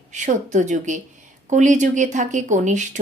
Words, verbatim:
সত্যযুগে, কলিযুগে থাকে কনিষ্ঠ